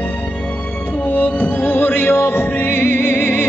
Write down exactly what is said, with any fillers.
Tu pur io